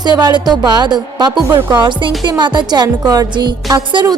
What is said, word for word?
ਵਾਲੇ ਤੋਂ ਬਾਅਦ ਬਾਪੂ ਬਲਕੌਰ ਸਿੰਘ ਤੇ ਮਾਤਾ ਚਰਨ ਕੌਰ ਜੀ ਅਕਸਰ